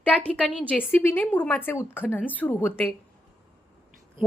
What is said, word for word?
त्या ठिकाणी जेसीबीने मुरुमाचे उत्खनन सुरू होते.